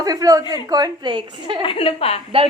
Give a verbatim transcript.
Coffee float with cornflakes. Ano pa?